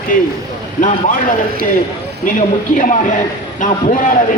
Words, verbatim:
நாம் வாழ்வதற்கு மிக முக்கியமாக நாம் போராட வேண்டும்.